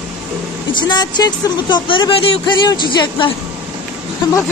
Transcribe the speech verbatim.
İçine atacaksın bu topları, böyle yukarıya uçacaklar. Bak.